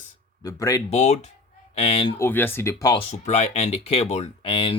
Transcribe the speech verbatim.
the breadboard, and obviously the power supply and the cable. And